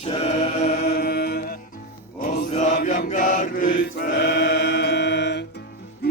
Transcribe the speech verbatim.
Pozdrawiam garby Twe.